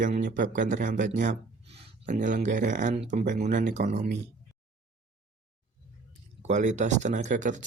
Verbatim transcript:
yang menyebabkan terhambatnya penyelenggaraan pembangunan ekonomi. Kualitas tenaga kerja